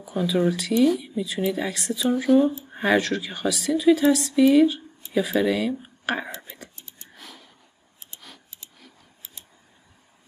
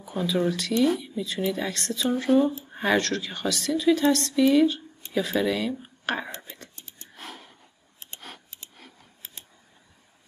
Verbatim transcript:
کنترل تی میتونید عکستون رو هر جور که خواستین توی تصویر یا فریم قرار بدید.